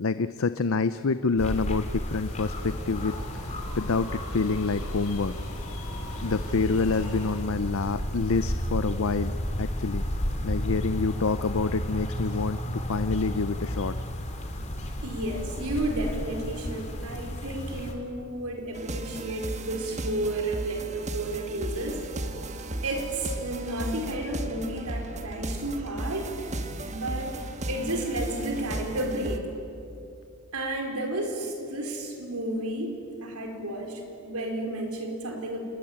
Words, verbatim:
Like it's such a nice way to learn about different perspective with without it feeling like homework. The farewell has been on my la- list for a while actually. Like hearing you talk about it makes me want to finally give it a shot. Yes, you definitely should. I think you would appreciate the slower, reflective tone it uses. It's not the kind of movie that tries too hard, but it just lets the character breathe. And there was this movie I had watched where you mentioned something